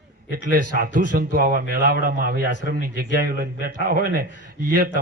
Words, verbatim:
એટલે સાધુ સંતો આવા મેળાવડામાં આવી આશ્રમની જગ્યાએ લઈને બેઠા હોય ને એ